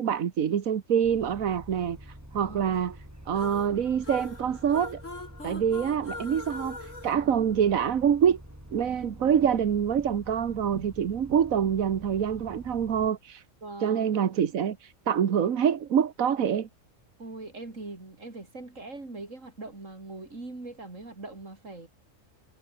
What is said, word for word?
bạn chị đi xem phim ở rạp nè, hoặc là ờ, đi xem concert. Tại vì á em biết sao không, cả tuần chị đã quấn quýt bên với gia đình với chồng con rồi, thì chị muốn cuối tuần dành thời gian cho bản thân thôi, cho Vâng. nên là chị sẽ tận hưởng hết mức có thể. Ôi em thì em phải xen kẽ mấy cái hoạt động mà ngồi im với cả mấy hoạt động mà phải